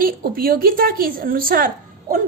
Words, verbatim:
उपयोगिता के अनुसार उन